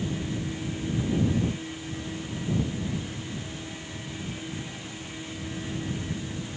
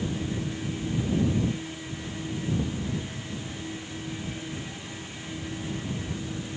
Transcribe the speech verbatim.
(no speech)